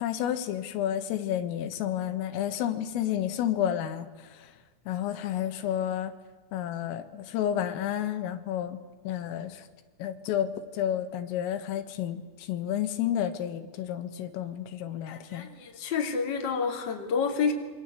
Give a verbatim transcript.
发消息说谢谢你送外卖，呃送谢谢你送过来，然后他还说呃说晚安，然后呃呃就就感觉还挺挺温馨的这这种举动，这种聊天。确实遇到了很多非